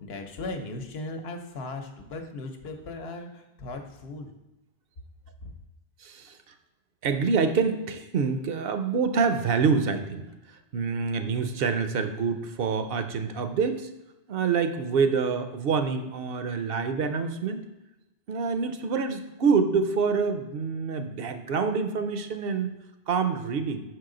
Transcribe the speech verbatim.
That's why news channels are fast, but newspaper are thoughtful. Agree, I can think uh, both have values, I think. Mm, news channels are good for urgent updates uh, like weather warning or a live announcement. Uh, newspaper is good for uh, mm, background information and calm reading.